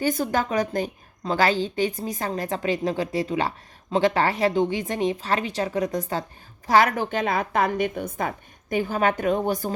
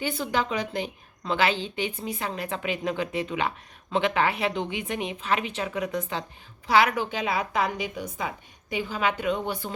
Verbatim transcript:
ते सुद्धा कळत नाही. मग आई तेच मी सांगण्याचा प्रयत्न करते तुला. मग आता ह्या दोघी जणी फार विचार करत असतात, फार डोक्याला ताण देत असतात. तेव्हा मात्र वसु